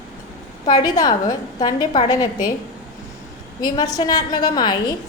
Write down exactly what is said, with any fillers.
പഠിതാവ് തൻ്റെ പഠനത്തെ വിമർശനാത്മകമായി